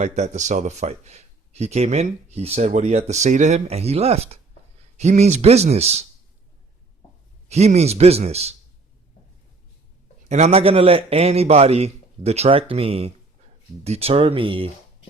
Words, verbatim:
like that to sell the fight. He came in, he said what he had to say to him, and he left. He means business. He means business. And I'm not going to let anybody detract me, deter me,